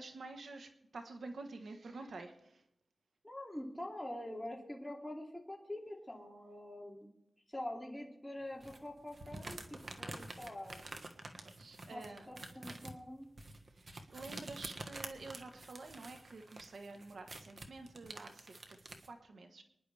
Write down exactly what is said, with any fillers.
Antes de mais, está tudo bem contigo? Nem te perguntei. Não, então, agora fiquei preocupada foi contigo, então, eh, sei lá, liguei-te para, para fofocar e tipo, sei lá, Ah, está-se com... lembras que eu já te falei, não é? Que comecei a namorar recentemente, há cerca de quatro meses.